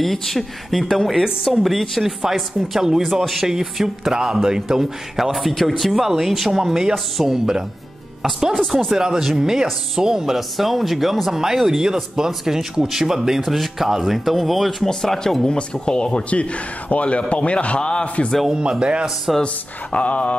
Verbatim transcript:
Então esse sombrite ele faz com que a luz ela chegue filtrada, então ela fica o equivalente a uma meia sombra. As plantas consideradas de meia sombra são, digamos, a maioria das plantas que a gente cultiva dentro de casa. Então vou te mostrar aqui algumas que eu coloco aqui. Olha, palmeira rafis é uma dessas, a